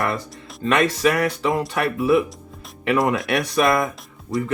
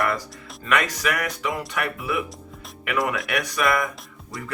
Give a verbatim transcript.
Nice sandstone type look. And on the inside, we've got